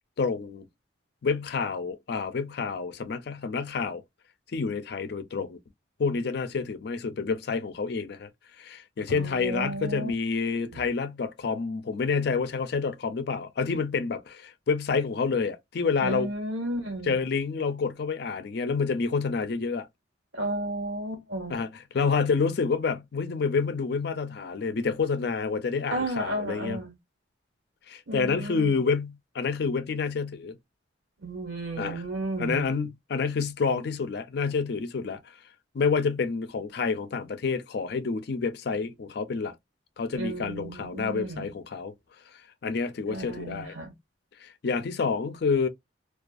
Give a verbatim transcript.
ตรงเว็บข่าวอ่าเว็บข่าวสำนักสำนักข่าวที่อยู่ในไทยโดยตรงพวกนี้จะน่าเชื่อถือมากที่สุดเป็นเว็บไซต์ของเขาเองนะฮะอย่างอ๋เช่นไทยรัฐก็อจะมีไทยรัฐ .com ผมไม่แน่ใจว่าใช้เขาใช้ .com หรือเปล่าเอาที่มันเป็นแบบเว็บไซต์ของเขาเลยอ่ะที่เวลาอืเราเจอมลิงก์เรากดเข้าไปอ่านอย่างเงี้ยแล้วมันจะมีโฆษณาเยอะๆอะ อ๋ออ่าเราอาจจะรู้สึกว่าแบบเฮ้ยทำไมเว็บมันดูไม่มาตรฐานเลยมีแต่โฆษณากว่าจะได้อ่าอ่านข่าวอ่าอ่าอะไรเงี้ยอืแต่อันนั้นคือเว็บมอันนั้นคือเว็บที่น่าเชื่อถืออือ่าอันนั้นอันมอันนั้นคือ strong ที่สุดแล้วน่าเชื่อถือที่สุดแล้วไม่ว่าจะเป็นของไทยของต่างประเทศขอให้ดูที่เว็บไซต์ของเขาเป็นหลักเขาจะอืมีการลงข่าวหน้าเว็บไซต์ขอมงเขาอันเนี้ยถืออ่ว่าเชื่อถือได้าอย่างที่สองคือ